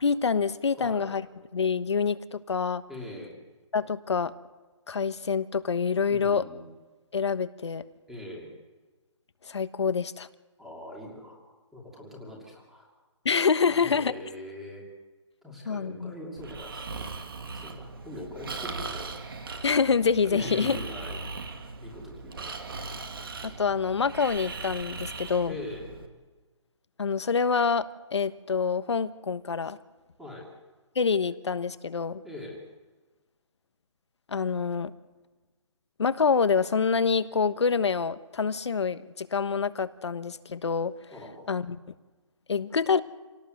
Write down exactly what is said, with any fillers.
ピータンです。ピータンが入ったり、牛肉とか、ええ、豚とか、海鮮とかいろいろうん。選べて、ええ。最高でした。ああ、いいな。なんか食べたくなってきたな。ええ。確かにおかゆはそうだな。そうだ。今度おかゆ作りますわ。ぜひぜひ。はい。いいこと聞いた。あとあの、マカオに行ったんですけど、ええ。あの、それは、えっと、香港からはい。フェリーで行ったんですけど、ええ。あの、マカオではそんなにこうグルメを楽しむ時間もなかったんですけど、ああの、エッグタル